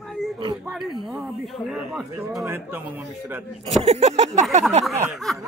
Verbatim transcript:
Aí não pare não, a bichinha é gostosa. Quando a gente toma uma misturadinha.